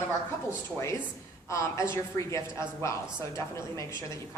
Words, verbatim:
of our couples toys um, as your free gift as well. So definitely make sure that you